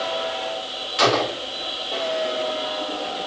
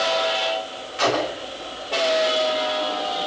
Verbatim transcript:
(no speech)